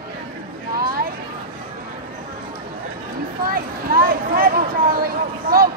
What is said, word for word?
Nice. Nice. Nice. Heavy, Charlie. Go.